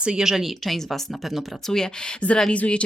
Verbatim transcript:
jeżeli część z Was na pewno pracuje, zrealizujecie